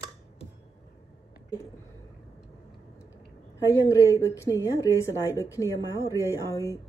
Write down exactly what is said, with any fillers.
hay dân rê đôi kia rê sẽ đại đôi kia máu rê oi